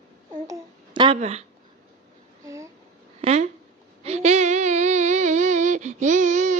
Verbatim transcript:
Apa? Hah?